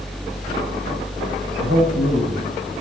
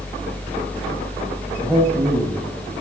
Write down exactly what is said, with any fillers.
I hope you